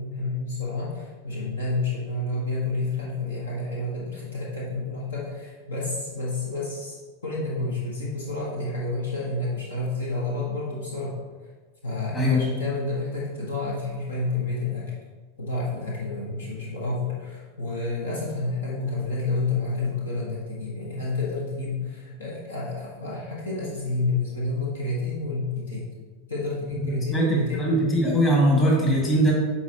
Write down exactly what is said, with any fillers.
فهمت بصراحة. مش من مش النوع اللي هو بياكل يتخن، فدي حاجة حلوة تقدر تا- تاكل براحتك. بس بس بس كون انك مش بتزيد بسرعة فدي حاجة وحشة، لانك مش هتعرف تزيد عضلات برضو بسرعة. فانت ايوه. عشان تعمل ده محتاج تضاعف حرفيا كمية الأكل، تضاعف الأكل مش مش بأوفر. وللأسف هتحتاج مكملات لو انت معاك المقدرة انك تجيب. يعني هل تقدر تجيب آه، حاجتين أساسيين بالنسبة لي هما الكرياتين والبروتين. تقدر تجيب كرياتين سمعت وبروتين. كلام كتير قوي عن موضوع الكرياتين ده.